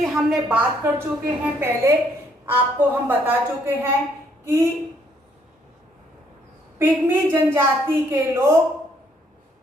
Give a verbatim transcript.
हमने बात कर चुके हैं, पहले आपको हम बता चुके हैं कि पिग्मी जनजाति के लोग